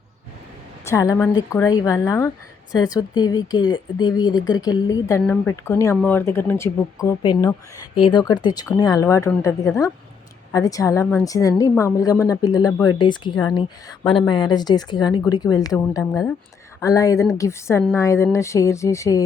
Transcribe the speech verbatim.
చాలామందికి కూడా ఇవాళ సరస్వతి దేవికి దేవి దగ్గరికి వెళ్ళి దండం పెట్టుకొని అమ్మవారి దగ్గర నుంచి బుక్కో పెన్నో ఏదో ఒకటి తెచ్చుకునే అలవాటు ఉంటుంది కదా. అది చాలా మంచిదండి. మామూలుగా మన పిల్లల బర్త్డేస్కి కానీ మన మ్యారేజ్ డేస్కి కానీ గుడికి వెళ్తూ ఉంటాం కదా. అలా ఏదైనా గిఫ్ట్స్ అన్నా ఏదైనా షేర్ చేసే